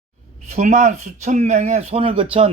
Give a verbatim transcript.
수만 수천 명의 손을 거쳐